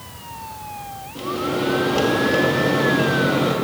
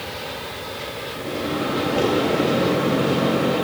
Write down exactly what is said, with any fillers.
(no speech)